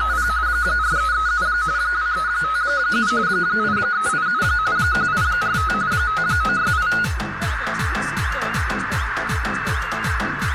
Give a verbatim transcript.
D J Burkul mixing.